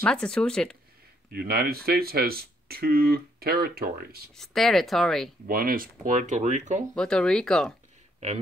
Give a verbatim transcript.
Massachusetts. United States has two territories. Territory. One is Puerto Rico. Puerto Rico.